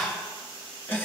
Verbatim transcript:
(no speech)